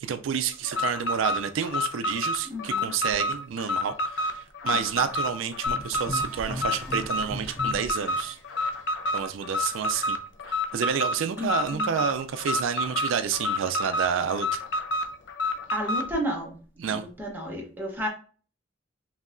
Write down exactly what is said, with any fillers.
Então, por isso que se torna demorado, né? Tem alguns prodígios que conseguem, normal, mas naturalmente uma pessoa se torna faixa preta normalmente com dez anos. Então, as mudanças são assim. Mas é bem legal. Você nunca, nunca, nunca fez nada, nenhuma atividade assim relacionada à luta? A luta não. A Não? luta não. Eu, eu faço